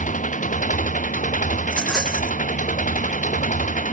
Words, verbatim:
(no speech)